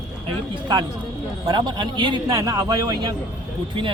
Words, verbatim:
અહીં પિસ્તાલીસ બરાબર, અને એ રીતના એના અવયવ અહીંયા ગોઠવીને